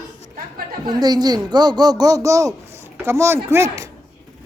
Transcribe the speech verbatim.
In the engine. Go, go, go, go. Come on, quick.